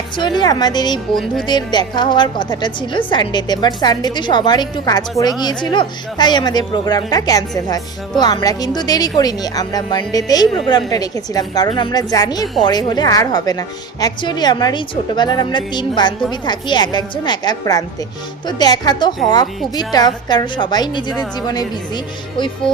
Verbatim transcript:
Actually আমাদের এই বন্ধুদের দেখা হওয়ার কথাটা ছিল সানডেতে, বাট সানডেতে সবার একটু কাজ পড়ে গিয়েছিল, তাই আমাদের প্রোগ্রামটা ক্যান্সেল হয়। তো আমরা কিন্তু দেরি করিনি, আমরা মানডেতেই প্রোগ্রামটা রেখেছিলাম, কারণ আমরা জানি পরে হলে আর হবে না। অ্যাকচুয়ালি আমার এই ছোটোবেলার আমরা তিন বান্ধবী থাকি এক একজন এক এক প্রান্তে, তো দেখা তো হওয়া খুবই টাফ, কারণ সবাই নিজেদের জীবনে বিজি। ওই